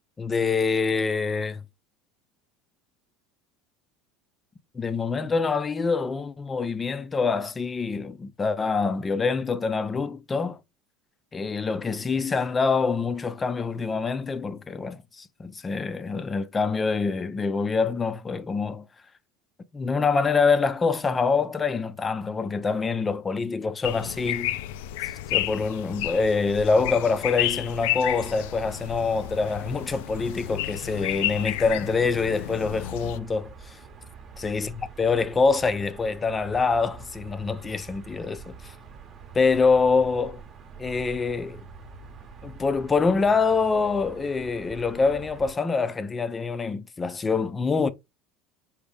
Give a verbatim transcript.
De, de momento no ha habido un movimiento así tan violento, tan abrupto. Eh, lo que sí se han dado muchos cambios últimamente, porque bueno, se- el cambio de, de gobierno fue como de una manera de ver las cosas a otra y no tanto, porque también los políticos son así, o sea, por un- eh, de la boca para afuera dicen una cosa, después hacen otra. Hay muchos políticos que se enemistan entre ellos y después los ves juntos, se dicen las peores cosas y después están al lado. Sí, no, no tiene sentido eso. Pero eh, por, por un lado, eh, lo que ha venido pasando, Argentina tenía una inflación muy